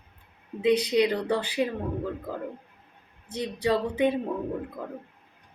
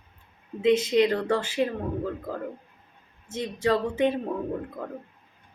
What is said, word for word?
দেশের ও দশের মঙ্গল করো, জীব জগতের মঙ্গল করো।